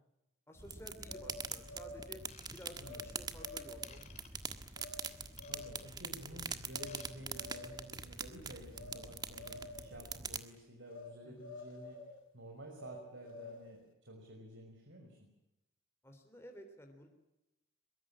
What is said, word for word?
Asosyal değilim aslında. Sadece biraz işe fazla yoğunum. Normal saatlerde hani çalışabileceğini düşünüyor musun? Aslında evet, yani bu